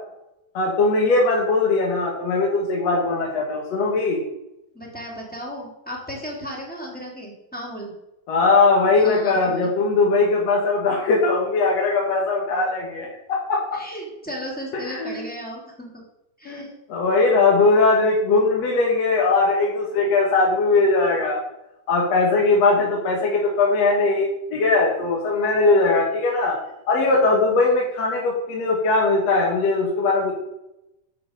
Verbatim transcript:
हाँ तुमने ये बात बोल दिया ना, तो मैं भी तुमसे एक बात बोलना चाहता हूँ, सुनोगी? बताओ बताओ, आप पैसे उठा रहे हो ना आगरा के? हाँ बोलो। हाँ वही मैं कह रहा, जब तुम दुबई का पैसा उठाओगे तो हम भी आगरा का पैसा उठा लेंगे। चलो सस्ते में पड़ गए आप। वही ना, दोनों आदमी घूम भी लेंगे और एक दूसरे के साथ भी मिल जाएगा। और पैसे की बात है तो पैसे की तो कमी है नहीं, ठीक है, तो सब मैनेज हो जाएगा, ठीक है ना। और ये बताओ दुबई में खाने को पीने को क्या मिलता है, मुझे उसके बारे में